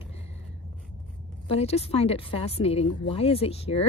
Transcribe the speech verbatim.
But I just find it fascinating. Why is it here?